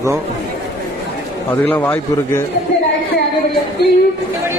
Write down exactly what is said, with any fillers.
அதுக்கெல்லாம் வாய்ப்பு இருக்கு.